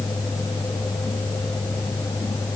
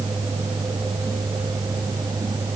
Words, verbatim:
(no speech)